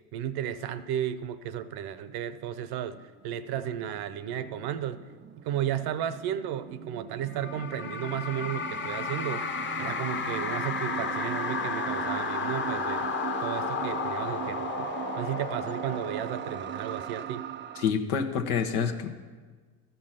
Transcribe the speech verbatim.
bien interesante y como que sorprendente ver todas esas letras en la línea de comandos. Y como ya estarlo haciendo y como tal estar comprendiendo más o menos lo que estoy haciendo, era como que una satisfacción enorme que me causaba a mí, ¿no? Pues ver todo esto que poníamos en ejemplo. No sé si te pasó así cuando veías la terminal o así a ti. Sí, pues porque decías que